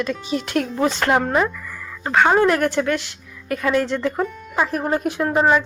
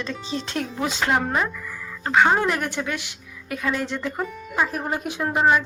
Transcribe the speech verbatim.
এটা কি ঠিক বুঝলাম না, ভালো লেগেছে বেশ। এখানে এই যে দেখুন পাখিগুলো কি সুন্দর লাগে।